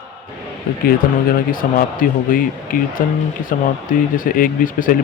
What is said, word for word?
कीर्तन वगैरह की समाप्ति हो गई। कीर्तन की समाप्ति जैसे एक बीस पे सेलिब्रेट